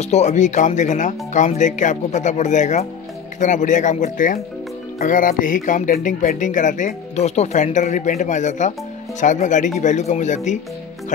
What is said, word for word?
दोस्तों अभी काम देखना, काम देख के आपको पता पड़ जाएगा कितना बढ़िया काम करते हैं। अगर आप यही काम डेंटिंग पेंटिंग कराते दोस्तों फेंडर रिपेंट में आ जाता, साथ में गाड़ी की वैल्यू कम हो जाती।